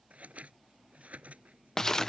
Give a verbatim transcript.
(no speech)